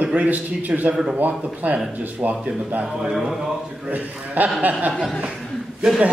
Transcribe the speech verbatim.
The greatest teachers ever to walk the planet just walked in the back oh, of the room. I don't know. It's a great friend. Good to have